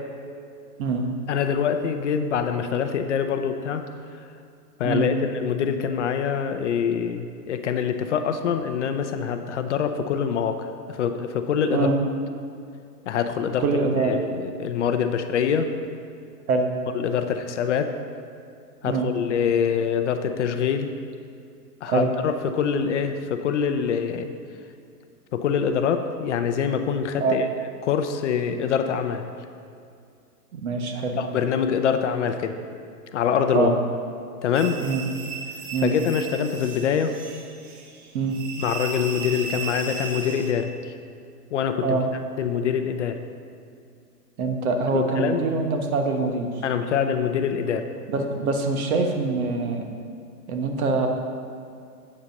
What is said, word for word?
امم انا دلوقتي جيت بعد ما اشتغلت اداري برضو وبتاع، فلقيت ان امم المدير اللي كان معايا إيه، كان الاتفاق اصلا ان انا مثلا هت- هتدرب في كل المواقع، في, في كل الادارات. امم هدخل اداره كل الاداره. الموارد البشريه، حلو. هدخل اداره الحسابات، هدخل امم إيه، اداره التشغيل. حلو. هتدرب في كل الايه في كل ال في كل الادارات، يعني زي ما اكون خدت اه إيه، كورس إيه، اداره اعمال ماشي حلو. او برنامج اداره اعمال كده على ارض الواقع. اه. تمام. امم فجيت انا امم اشتغلت في البدايه امم مع الراجل المدير اللي كان معايا، ده كان مدير اداري وانا كنت مساعد اه المدير الاداري. انت حلو هو كان الكلام. مدير وانت مساعد المدير. انا مساعد المدير الاداري. بس بس مش شايف ان ان انت